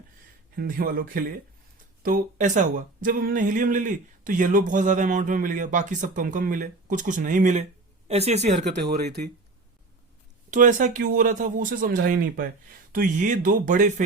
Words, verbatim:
हिंदी वालों के लिए। तो ऐसा हुआ, जब हमने हीलियम ले ली तो येलो बहुत ज्यादा अमाउंट में मिल गया, बाकी सब कम कम मिले, कुछ कुछ नहीं मिले, ऐसी ऐसी हरकतें हो रही थी। तो ऐसा क्यों हो रहा था वो उसे समझा ही नहीं पाए। तो ये दो बड़े